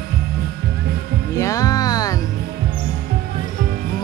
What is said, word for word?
Yan.